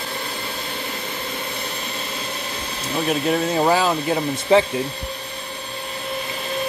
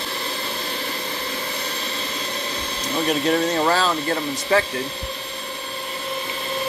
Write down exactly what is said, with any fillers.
We're going to get everything around to get them inspected.